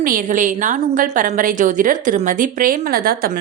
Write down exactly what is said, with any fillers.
நேயர்களே, நான் உங்கள் பரம்பரை ஜோதிடர் திருமதி பிரேமலதா தமிழ்.